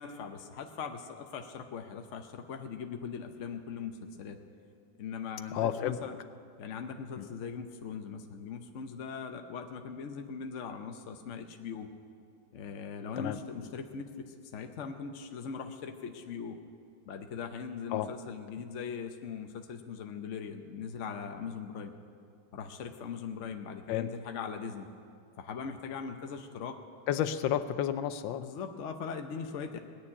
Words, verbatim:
هادفع بس هادفع بس هادفع اشتراك واحد، هادفع اشتراك واحد يجيب لي كل الأفلام وكل المسلسلات، إنما ما آه أنتاش مثلًا فهمتك. يعني عندك مسلسل زي Game of Thrones مثلًا Game of Thrones ده لأ وقت ما كان بينزل كان بينزل على منصة اسمها إتش بي أو آآ لو أنا تمام. مشت مشترك في Netflix في ساعتها ما كنتش لازم أروح أشترك في إتش بي أو، بعد كده هينزل آه. مسلسل جديد زي اسمه مسلسل اسمه The Mandalorian نزل على Amazon Prime، هاروح أشترك في Amazon Prime بعد كده ينزل فهمتك. حاجة على Disney، فهابقى محتاج أعمل كذا اشتراك. كذا اشتراك في كذا منصة آه. بالضبط آه، فلأ ادّيني شوية